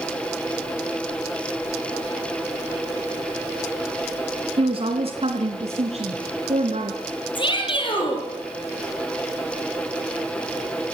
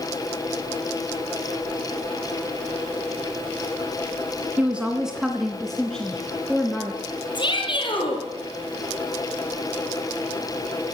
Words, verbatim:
He was always covered in distinction. Poor Mother.